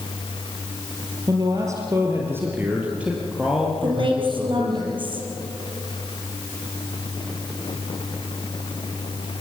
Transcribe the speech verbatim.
When the last foe had disappeared, Tip crawled from the lake slumbers.